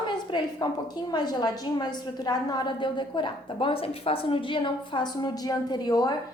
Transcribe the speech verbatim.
mesmo para ele ficar um pouquinho mais geladinho, mais estruturado na hora de eu decorar, tá bom? Eu sempre faço no dia, não faço no dia anterior,